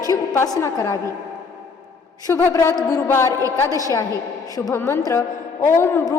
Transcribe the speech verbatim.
ची उपासना करावी। शुभव्रत गुरुवार एकादशी आहे। शुभ मंत्र ओम